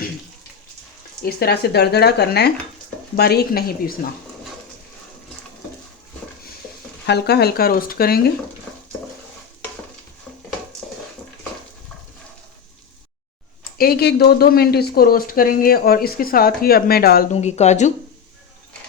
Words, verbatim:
इस तरह से दरदरा करना है, बारीक नहीं पीसना। हल्का हल्का रोस्ट करेंगे। एक एक दो दो मिनट इसको रोस्ट करेंगे और इसके साथ ही अब मैं डाल दूंगी काजू।